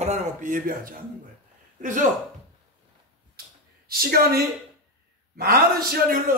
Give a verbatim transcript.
하나님과 예배하지 않는 거예요. 그래서 시간이 많은 시간이 흘러